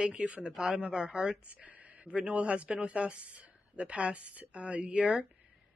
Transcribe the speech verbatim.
thank you from the bottom of our hearts. Renewal has been with us the past uh, year,